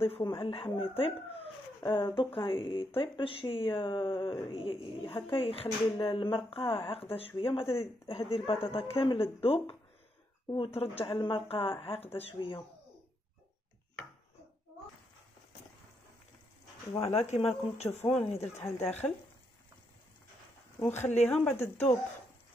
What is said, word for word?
نضيفو مع اللحم يطيب. دوكا يطيب باش هكا يخلي المرقه عاقده شويه. من بعد هذه البطاطا كامل تذوب وترجع المرقه عاقده شويه. فوالا كيما راكم تشوفون راني درتها لداخل ونخليها من بعد تذوب